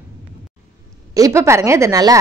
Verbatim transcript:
இப்போ பாருங்க இது நல்லா